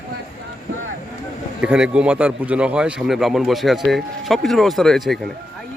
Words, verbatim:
এখানে গোমাতার পূজা হয়, সামনে ব্রাহ্মণ বসে আছে, সবকিছুর ব্যবস্থা রয়েছে এখানে।